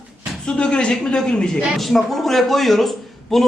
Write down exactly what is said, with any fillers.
Su dökülecek mi, dökülmeyecek mi? Evet. Şimdi bak bunu buraya koyuyoruz. Bunu